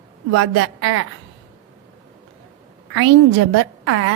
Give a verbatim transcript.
வதஅ ஐன் ஜபர் அ